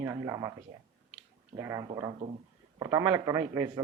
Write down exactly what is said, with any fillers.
Ini nanti lama guys ya, nggak rampung-rampung. Pertama elektronik,